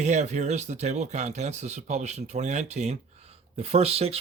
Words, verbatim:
we have here is the table of contents. This was published in twenty nineteen. The first six